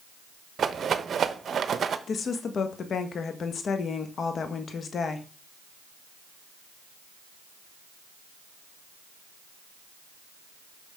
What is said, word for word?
This was the book the banker had been studying all that winter's day.